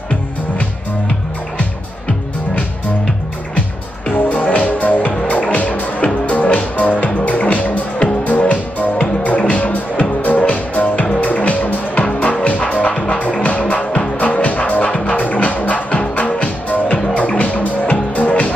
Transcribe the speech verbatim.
(no speech)